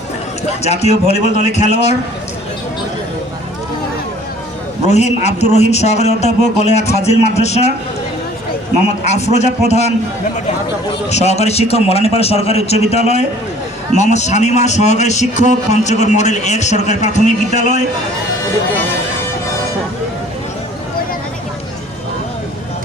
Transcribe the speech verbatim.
জাতীয় ভলিবল দলের খেলোয়াড় রহিম আব্দুর রহিম সহকারী অধ্যাপক গলেহাট ফাজিল মাদ্রাসা, মোহাম্মদ আফরোজা প্রধান সহকারী শিক্ষক মোলানীপাড়া সরকারি উচ্চ বিদ্যালয়, মোহাম্মদ শামিমা সহকারী শিক্ষক পঞ্চগড় মডেল এক সরকারি প্রাথমিক বিদ্যালয়,